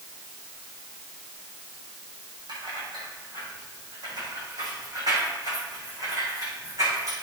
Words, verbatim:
(no speech)